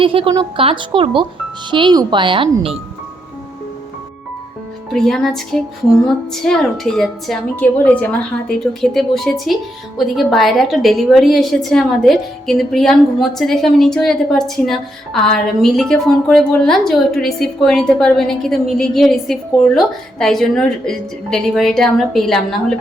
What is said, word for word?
দেখে কোনো কাজ করব সেই উপায় আর নেই। প্রিয়ান আজকে ঘুমোচ্ছে আর উঠে যাচ্ছে। আমি কেবল এই যে আমার হাত একটু খেতে বসেছি, ওদিকে বাইরে একটা ডেলিভারি এসেছে আমাদের, কিন্তু প্রিয়ান ঘুমোচ্ছে দেখে আমি নিচেও যেতে পারছি না। আর মিলিকে ফোন করে বললাম যে ও একটু রিসিভ করে নিতে পারবে নাকি, তো মিলি গিয়ে রিসিভ করলো, তাই জন্য ডেলিভারিটা আমরা পেলাম, না হলে